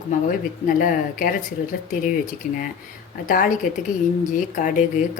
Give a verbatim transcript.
மாவை வித் நல்லா கேரட் சீரகத்தில் திருவி வச்சுக்கோங்க. தாளிக்கிறதுக்கு இஞ்சி, கடுகு,